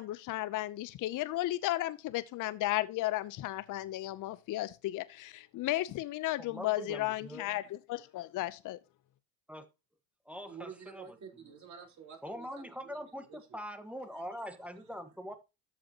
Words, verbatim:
رو شهروندیش که یه رولی دارم که بتونم در بیارم شهرونده یا مافیاست دیگه. مرسی مینا جون بازی ران کردی، خوش گذشت. آه خسته نباشید. بابا من میخوام برم پشت فرمون. آرش عزیزم شما